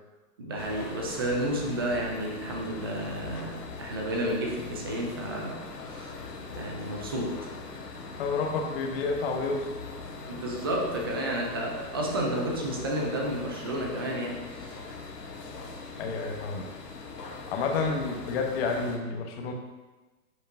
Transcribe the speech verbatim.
بقى بس الموسم ده يعني الحمد لله احنا بقينا بنجيب في التسعين، ف يعني مبسوط. هو ربك بيقطع ويوصل. بالظبط كمان يعني انت اصلا انت ما كنتش مستني ده من برشلونه كمان يعني. ايوه ايوه عامة بجد يعني برشلونة